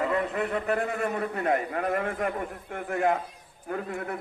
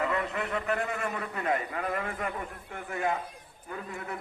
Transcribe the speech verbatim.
এবং সেই সত্তরের মধ্যে মুরব্বী নাই নানা ধরনের অসুস্থ হয়েছে গা মুরব্বী